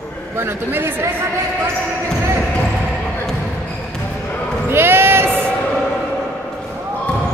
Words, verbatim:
Bueno, tú me dices. diez.